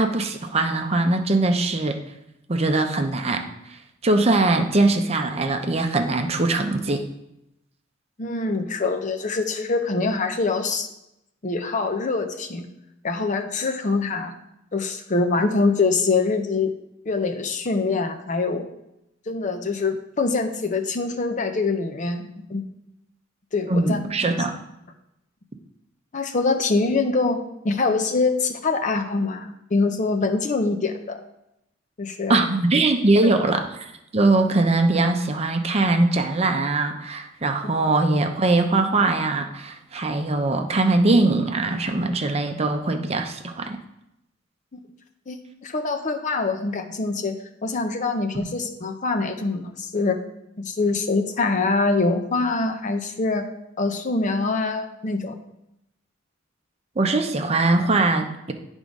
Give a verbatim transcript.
他不喜欢的话，那真的是我觉得很难，就算坚持下来了，也很难出成绩。嗯，说的对，就是其实肯定还是要喜好、热情，然后来支撑他，就是完成这些日积月累的训练，还有真的就是奉献自己的青春在这个里面。嗯，对，我赞同。嗯，是的。那除了体育运动，你还有一些其他的爱好吗？比如说文静一点的，就是啊，也有了，就可能比较喜欢看展览啊，然后也会画画呀，还有看看电影啊什么之类都会比较喜欢。诶，说到绘画，我很感兴趣，我想知道你平时喜欢画哪种呢？是是水彩啊、油画啊，还是呃素描啊那种？我是喜欢画